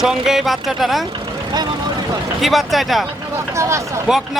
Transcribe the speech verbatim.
সঙ্গে এই বাচ্চাটা না কি বাচ্চা এটা বকনা